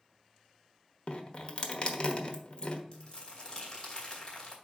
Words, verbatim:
(no speech)